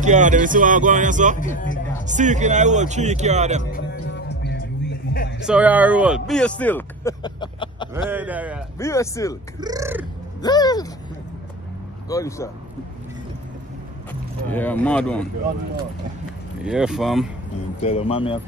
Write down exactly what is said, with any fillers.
car them. You see what I'm going on, so? Silk in I roll three car them. So we are roll. Be a silk. Be a silk. Gunshot. Yeah, mad one. Yeah, fam. Tell your mommy.